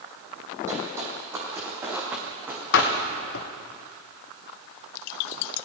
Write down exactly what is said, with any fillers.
(no speech)